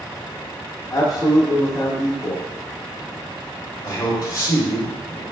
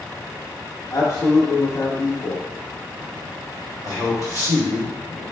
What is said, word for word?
absolutely without equal. I hope to see you